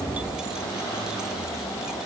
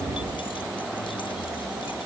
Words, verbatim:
(no speech)